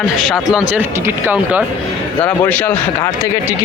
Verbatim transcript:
সাত লঞ্চের ticket counter, যারা বরিশাল ঘাট থেকে টিকিট